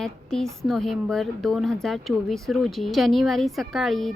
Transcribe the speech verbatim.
तीस नोव्हेंबर दोन हजार चोवीस रोजी शनिवारी सकाळी